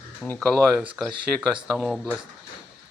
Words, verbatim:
Ніколаївська, ще якась там область.